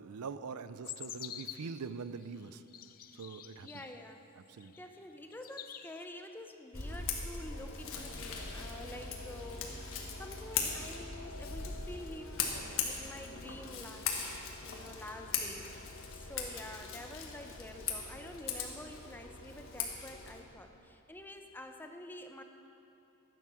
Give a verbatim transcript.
love our ancestors and we feel them when they leave us. So it happens. Yeah, yeah. Absolutely. Definitely. It was not scary, it was just weird to look into the dream. Uh, like, uh, somehow I was able to feel him in my dream last, you know, last day. So yeah, that was I dreamt of. I don't remember it nicely, but that's what I thought. Anyways, uh, suddenly my